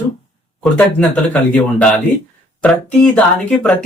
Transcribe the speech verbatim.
కృతజ్ఞతలు కలిగి ఉండాలి. ప్రతి దానికి ప్రతి